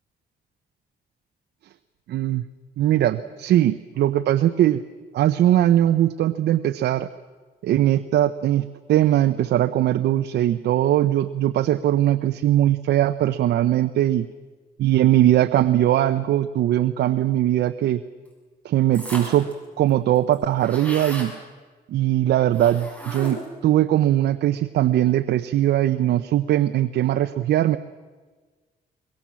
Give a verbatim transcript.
Mm, Mira, sí, lo que pasa es que hace un año, justo antes de empezar en esta, en este tema de empezar a comer dulce y todo, yo, yo pasé por una crisis muy fea personalmente y, y en mi vida cambió algo, tuve un cambio en mi vida que, que me puso como todo patas arriba y, y la verdad yo tuve como una crisis también depresiva y no supe en, en qué más refugiarme.